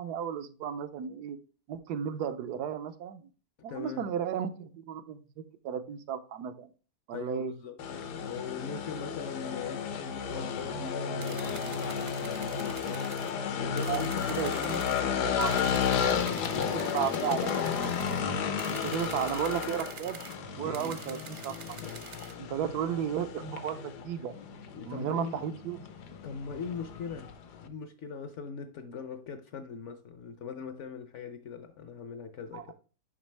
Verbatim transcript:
يعني اول اسبوع مثلا ايه، ممكن نبدا بالقرايه مثلا. يعني مثلا تمام. القرايه ممكن تكون مثلا في سكه ثلاثين صفحه مثلا، ولا ايوه ايه؟ بالظبط. وممكن مثلا انت شايف لو هتقرا لا انت كده بتقطع فعلا، بتقطع. انا بقول لك اقرا كتاب واقرا اول ثلاثين صفحه. انت جاي تقول لي ايه اطبخ وجبه جديده من طب غير ما افتح يوتيوب؟ طب ما ايه المشكلة؟ ايه المشكلة مثلا ان انت تجرب كده تفنن مثلا، انت بدل ما تعمل الحاجة دي كده، لا انا هعملها كذا كده.